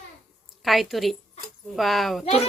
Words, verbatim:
ಕಾಯಿ ತುರಿ ವಾವ್ ತುರಿ